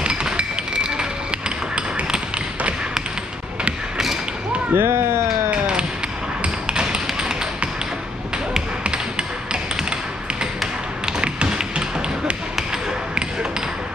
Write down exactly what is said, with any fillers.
Yeah.